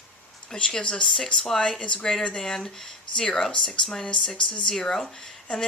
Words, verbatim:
which gives us six y is greater than zero. six minus six is zero. And then